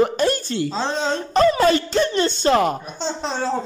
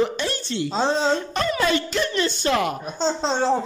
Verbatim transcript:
eighty. Oh my goodness, sir.